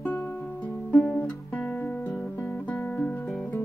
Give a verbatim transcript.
(no speech)